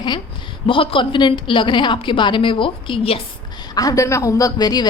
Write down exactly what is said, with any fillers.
हैं, बहुत कॉन्फिडेंट लग रहे हैं आपके बारे में वो कि yes I have done my homework very well.